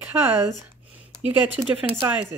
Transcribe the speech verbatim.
because you get two different sizes.